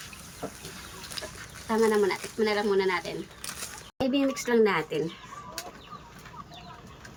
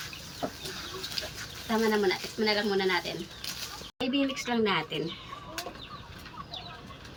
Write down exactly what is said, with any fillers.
Tama na muna. Tikman na lang muna natin. I-mix lang natin.